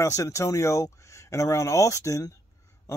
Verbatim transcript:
San Antonio and around Austin,